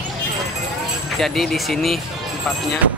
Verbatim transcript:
Jadi di sini tempatnya.